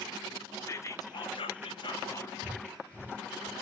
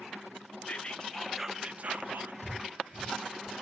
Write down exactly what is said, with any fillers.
Selig, jag vill inte ha barn.